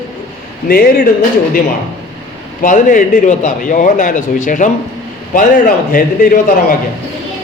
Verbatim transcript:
നേരിടുന്ന ചോദ്യമാണ്. പതിനേഴിൻ്റെ ഇരുപത്തി ആറ് യോഹന്നാന്റെ സുവിശേഷം പതിനേഴാം അധ്യായത്തിൻ്റെ ഇരുപത്തി ആറാം വാക്യം.